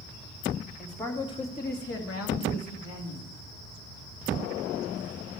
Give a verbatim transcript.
And Spargo twisted his head round to his companion.